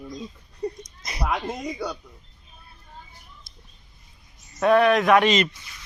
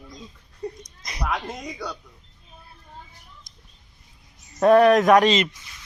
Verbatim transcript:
পানি কত এই জারিফ